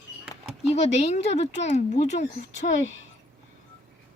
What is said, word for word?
이거 네인저로 좀 뭐 좀 고쳐야 해.